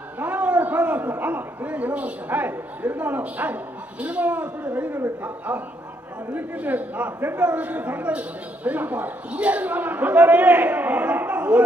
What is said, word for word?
நான் ஒரு பேராசம். ஆமா இளவரசன் இருந்தாலும் திருமணக்கூடிய வயதிற்கு நான் இருக்கின்றேன். சென்றவர்களுக்கு சண்டை செய்வார்.